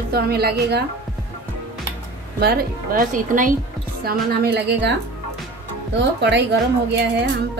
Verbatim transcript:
तो हमें लगेगा बर बस इतना ही सामान हमें लगेगा। तो कढ़ाई गरम हो गया है, हम